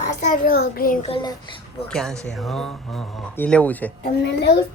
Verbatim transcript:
આ સારો green colour box ક્યાં છે? હા હા હા, ઈ લેવું છે તમને? લેવું